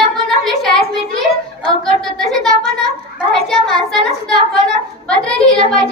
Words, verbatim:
आपण आपल्या शाळेत मैत्री करतो, तसेच आपण बाहेरच्या माणसांना सुद्धा आपण पत्र लिहिलं पाहिजे.